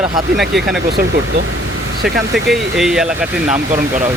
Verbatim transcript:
হাতি নাকি এখানে গোসল করতো, সেখান থেকেই এই এলাকাটির নামকরণ করা হয়েছে।